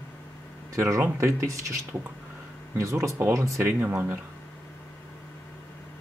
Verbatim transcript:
тиражом три тысячи штук. Внизу расположен серийный номер.